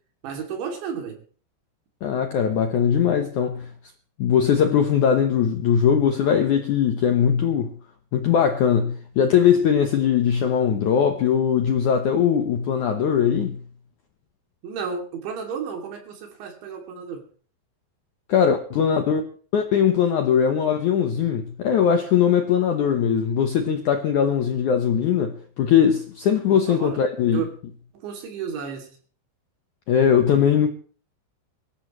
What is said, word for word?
Mas eu tô gostando, velho. Ah, cara, bacana demais. Então, você se aprofundar dentro do, do jogo, você vai ver que, que é muito, muito bacana. Já teve a experiência de, de chamar um drop ou de usar até o, o planador aí? Não, o planador não. Como é que você faz pra pegar o planador? Cara, o planador não é bem um planador, é um aviãozinho. É, eu acho que o nome é planador mesmo. Você tem que estar com um galãozinho de gasolina, porque sempre que você encontrar Ó, ele, eu consegui usar esse. é, eu também